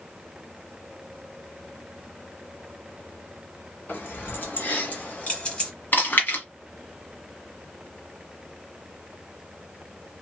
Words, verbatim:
(no speech)